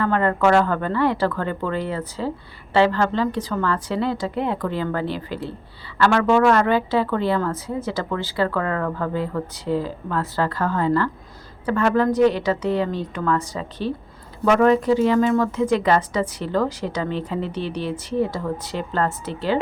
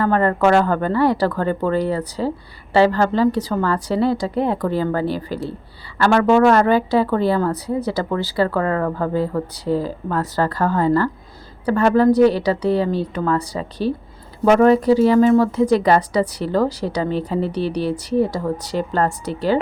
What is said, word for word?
আমার আর করা হবে না, এটা ঘরে পড়েই আছে। তাই ভাবলাম কিছু মাছ এনে এটাকে অ্যাকোরিয়াম বানিয়ে ফেলি। আমার বড় আরও একটা অ্যাকোরিয়াম আছে যেটা পরিষ্কার করার অভাবে হচ্ছে মাছ রাখা হয় না, তো ভাবলাম যে এটাতেই আমি একটু মাছ রাখি। বড় অ্যাকোরিয়ামের মধ্যে যে গাছটা ছিল সেটা আমি এখানে দিয়ে দিয়েছি। এটা হচ্ছে প্লাস্টিকের।